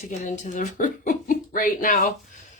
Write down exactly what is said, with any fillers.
to get into the room right now.